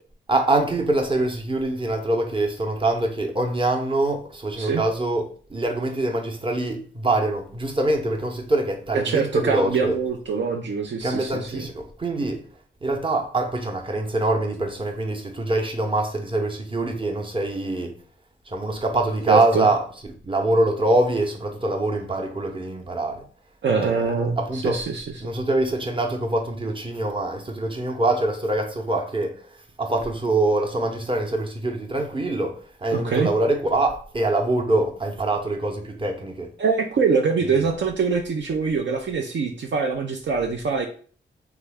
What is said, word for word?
A anche per la cyber security, un'altra roba che sto notando è che ogni anno, sto facendo Sì. caso, gli argomenti dei magistrali variano, giustamente perché è un settore che è E talmente certo cambia veloce, molto, logico, sì, sì, cambia sì, sì. tantissimo. Quindi in realtà ah, poi c'è una carenza enorme di persone, quindi se tu già esci da un master di cyber security e non sei, diciamo, uno scappato di Certo. casa, sì, lavoro lo trovi e soprattutto al lavoro impari quello che devi imparare. Eh, Eh, sì, sì, appunto, sì, sì. non so se avessi accennato che ho fatto un tirocinio, ma in questo tirocinio qua c'era questo ragazzo qua che ha fatto il suo- la sua magistrale in cyber security tranquillo, è Ok. venuto a lavorare qua e a lavoro ha imparato le cose più tecniche. È quello, capito? È Quindi, esattamente quello che ti dicevo io, che alla fine sì, ti fai la magistrale, ti fai